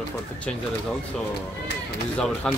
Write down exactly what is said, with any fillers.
For to change the result, so this is our hand.